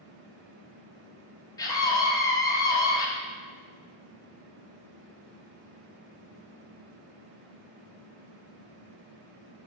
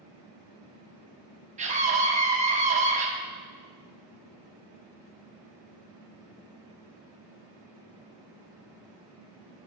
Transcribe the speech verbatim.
(no speech)